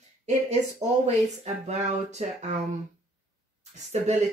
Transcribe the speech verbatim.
It is always about um, stability.